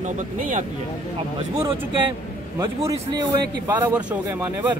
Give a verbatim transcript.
नौबत नहीं आती है। अब मजबूर हो चुके हैं, मजबूर इसलिए हुए हैं कि बारह वर्ष हो गए मान्यवर